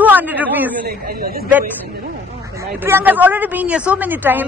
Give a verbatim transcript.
two hundred rupees. That's Priyanka's already been here so many times.